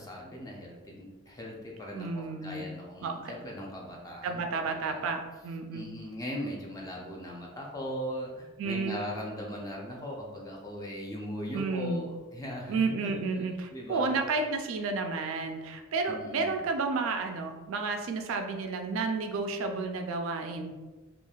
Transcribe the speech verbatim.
Sabi na healthy healthy pa rin ako gaya Mm, noong okey. siyempre nung Nung kabataan ko. bata-bata pa, mm. Mm, ngayon medyo malabo na mata ko, may Hmm. nararamdaman na rin ako kapag ako, eh, yumuyuko, Hmm. 'yan. Mm, mm. 'Di Oo, ba? na kahit na sino naman. Pero meron Mm. ka bang mga ano, mga sinasabi nilang non-negotiable na gawain?